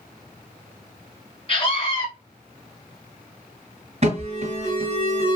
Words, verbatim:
(no speech)